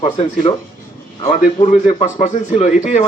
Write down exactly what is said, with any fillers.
percent ছিল, আমাদের পূর্বে যে পাঁচ পার্সেন্ট ছিল এটাই